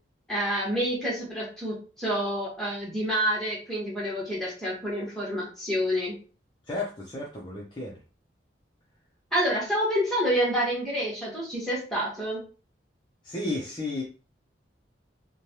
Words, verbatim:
ehm, mete soprattutto, ehm, di mare, quindi volevo chiederti alcune informazioni. Certo, certo, volentieri. Allora, stavo pensando di andare in Grecia, tu ci sei stato? Sì, sì,